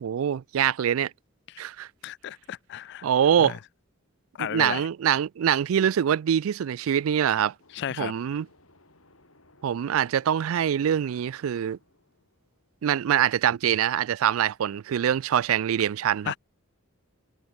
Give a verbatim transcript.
โอ้โฮ ยากเลยเนี่ย โอ้ เออ อา ไม่เปห็นไร นัง หนัง หนังที่รู้สึกว่าดีที่สุดในชีวิตนี้เหรอครับ? ใช่ครับ ผม ผมอาจจะต้องให้เรื่องนี้ คือ มัน มันอาจจะจำเจนะ อาจจะซ้ำหลายคน คือเรื่อง Shawshank Redemption ครับ